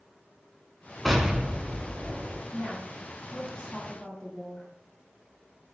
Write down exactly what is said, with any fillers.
Now, let's talk about the war.